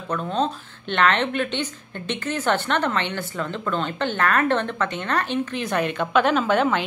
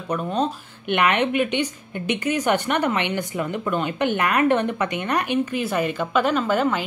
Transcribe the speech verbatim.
போடுவோம், liabilities degrees ஆச்சுன்னா அதை மைனஸில் வந்து போடுவோம். இப்போ லேண்ட் வந்து பார்த்தீங்கன்னா இன்க்ரீஸ் ஆகிருக்கு, அப்போ அதை நம்ம அதை மைனஸ்